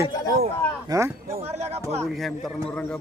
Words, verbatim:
हा बघून घ्या मित्रांनो रंग